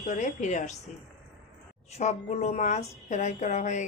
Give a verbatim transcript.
করে ফিরে আসছি। সবগুলো মাছ ফ্রাই করা হয়ে